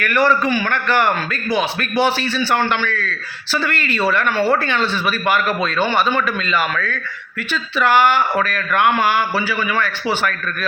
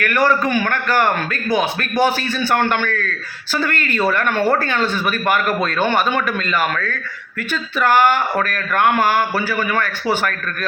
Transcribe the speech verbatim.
எல்லோருக்கும் வணக்கம். Big pass big Boss season seven Tamil. So இந்த வீடியோவில் நம்ம ஓட்டிங் அனாலிசிஸ் பற்றி பார்க்க போயிடும். அது மட்டும் இல்லாமல் விசித்ரா உடைய ட்ராமா கொஞ்சம் கொஞ்சமாக எக்ஸ்போஸ் ஆகிட்டு இருக்கு